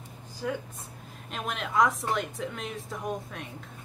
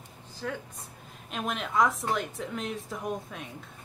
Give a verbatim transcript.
shits, and when it oscillates, it moves the whole thing.